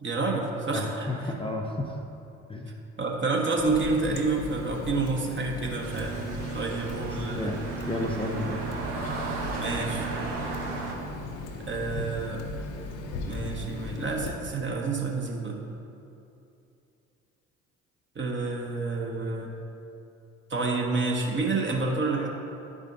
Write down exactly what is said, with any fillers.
يا راجل اه. آه، انا قلت وزنه كيلو تقريبا، ف- او كيلو ونص حاجه كده، مش عارف. طيب قول. يلا يلا اسألني بقى. ماشي. آه ماشي ماشي. لا ست سنة عايزين سؤال لذيذ بقى. آه طيب ماشي، مين الامبراطور اللي